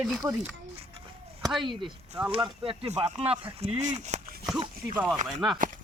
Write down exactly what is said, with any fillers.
Ready করি। High রে আল্লাহর পেটে ভাত না থাকলে শক্তি পাওয়া যায় না।